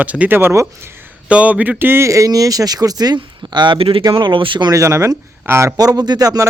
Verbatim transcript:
আচ্ছা দিতে পারবো। তো ভিডিওটি এই নিয়ে শেষ করছি। ভিডিওটি কেমন হলো অবশ্যই কমেন্টে জানাবেন। আর পরবর্তীতে আপনারা